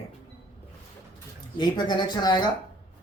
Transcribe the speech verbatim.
यहीं पे कनेक्शन आएगा।